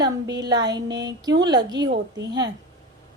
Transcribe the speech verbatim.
लंबी लाइनें क्यों लगी होती हैं?